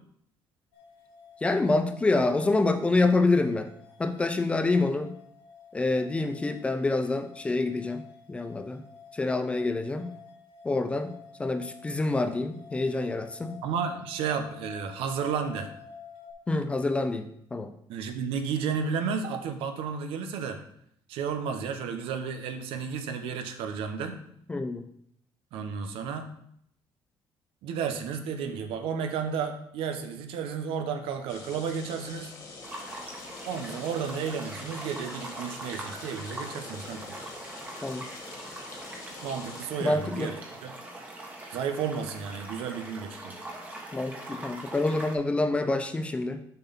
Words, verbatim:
Yani mantıklı ya. O zaman bak onu yapabilirim ben. Hatta şimdi arayayım onu. Ee, diyeyim ki ben birazdan şeye gideceğim. Ne anladı? Seni almaya geleceğim. Oradan sana bir sürprizim var diyeyim. Heyecan yaratsın. Ama şey yap, e, hazırlan de. Hı, hazırlan diyeyim. Tamam. E, Şimdi ne giyeceğini bilemez. Atıyorum pantolonu da gelirse de şey olmaz ya. Şöyle güzel bir elbiseni giy, seni bir yere çıkaracağım de. Hı. Ondan sonra gidersiniz dediğim gibi. Bak o mekanda yersiniz, içersiniz, oradan kalkar klaba geçersiniz. Ondan sonra oradan da eğlenirsiniz. Gece bir iki üç neysiniz diye evinize geçersiniz. Tamam. Mantıklısı o yani. Mantıklı. Zayıf olmasın yani. Güzel bir gün geçirir. Mantıklı kanka. Ben o zaman hazırlanmaya başlayayım şimdi.